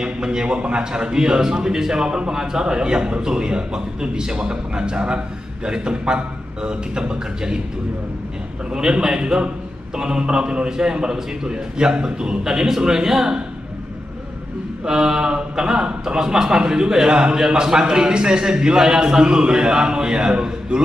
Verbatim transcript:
menyewa pengacara juga. Iya, gitu. Sampai disewakan pengacara ya. Iya, betul ya. Waktu itu disewakan pengacara dari tempat uh, kita bekerja itu. Iya. Ya. Dan kemudian banyak juga teman-teman perawat Indonesia yang pada ke situ ya. Ya, betul. Dan ini sebenarnya uh, karena termasuk Mas Mantri juga ya. Ya, Mas Mantri ini saya saya bilang dulu ya. Iya. Dulu